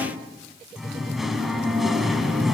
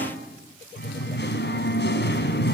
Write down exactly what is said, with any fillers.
(no speech)